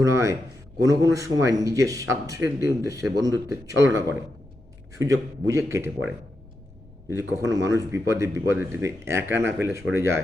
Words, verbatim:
নয়, কোনো কোনো সময় নিজের স্বার্থের উদ্দেশ্যে বন্ধুত্বের ছলনা করে, সুযোগ বুঝে কেটে পড়ে। যদি কখনো মানুষ বিপদে বিপদের দিনে একা না পেলে সরে যায়,